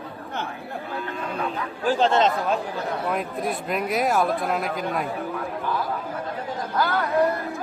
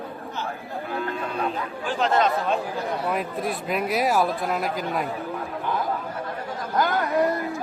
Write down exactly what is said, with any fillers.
পঁয়ত্রিশ ভেঙে আলোচনা নাকি নাই।